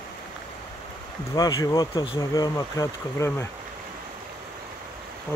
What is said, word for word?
Dva života za veoma kratko vreme.